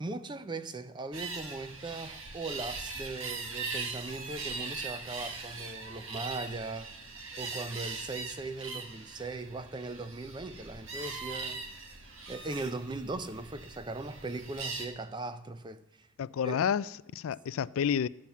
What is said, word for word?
Muchas veces ha habido como estas olas de, de pensamiento de que el mundo se va a acabar, cuando los mayas o cuando el seis seis del dos mil seis o hasta en el dos mil veinte, la gente decía, eh, en el dos mil doce, ¿no? Fue que sacaron las películas así de catástrofe. ¿Te Eh, acordás esa, esa peli de